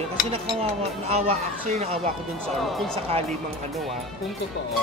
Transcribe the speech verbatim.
Kasi nakawawa, naawa, actually naawa ko dun sa ano, kung sakali mang ano ah. Kung totoo.